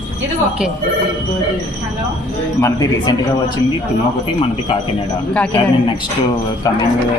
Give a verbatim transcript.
Okay మనది recent గా వచ్చింది తుమ్మ ఒకటి, మనది కాకినాడ. Next coming